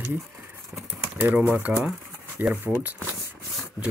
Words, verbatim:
aroma का airports